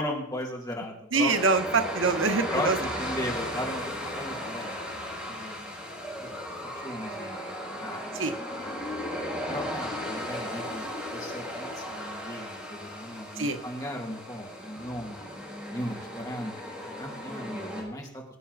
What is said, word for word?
un po' esagerato, Sì, però no, infatti non però non s intendevo dare una però, mhmm, faccio un esempio banale. Sì. Tra l'altro magari vedi queste ragazze che devono Sì. infangare un po' il nome di un ristorante che per tanti anni non è mai stato